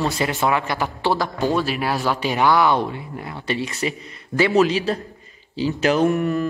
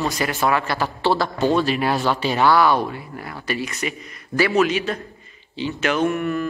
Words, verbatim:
Como ser restaurada porque ela tá toda podre, né? As laterais, né? Ela teria que ser demolida. Então